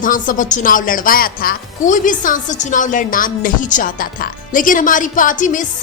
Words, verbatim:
विधानसभा चुनाव लड़वाया था। कोई भी सांसद चुनाव लड़ना नहीं चाहता था, लेकिन हमारी पार्टी में